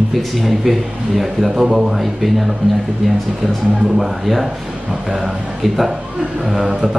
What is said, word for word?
infeksi H I V. Ya, kita tahu bahwa H I V ini adalah penyakit yang saya kira sangat berbahaya, maka kita uh, tetap